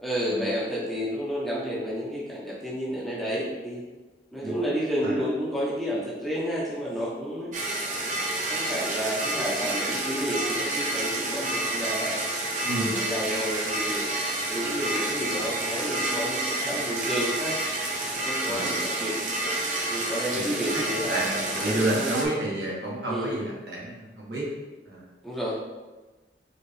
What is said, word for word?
Ừ, vậy em thật thì luôn luôn gắn liền với những cái cảnh đẹp thiên nhiên ở nơi đấy. Đi nói chung Ừm, là đi rừng, đi à. núi cũng có những cái ẩm thực riêng ha, chứ mà nó cũng không phải là cứ hải sản là đi cái gì cũng cứ phải chỉ có thịt là Ừm. thịt gà rồi thì những cái cái gì đó có những món khá là bình thường ha, không có gì đặc biệt. Thì có lẽ cái gì thì À, đi du lịch núi thì, à, cũng không có gì Ừm. đặc sản, mình không biết, ờ. Đúng rồi.